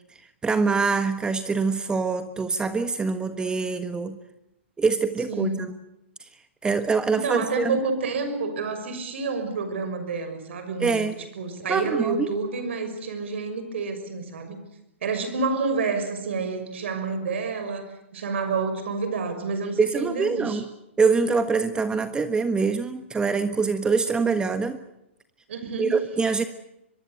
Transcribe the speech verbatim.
para marcas, tirando foto, sabe, sendo modelo, esse tipo de coisa. Sim. E ela ela Não, até fazia pouco tempo eu assistia um programa dela, sabe, um é. tipo, Qual é saía o no nome? YouTube, mas tinha no G N T, assim, sabe. Era tipo uma conversa, assim, aí tinha a mãe dela, chamava outros convidados, mas eu não sei se Esse eu não ainda vi existe. não. Eu vi um que ela apresentava na T V mesmo, que ela era inclusive toda estrambelhada, e Uhum. eu tinha gente